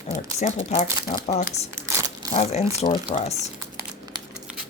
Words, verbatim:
or sample pack, not box, has in store for us.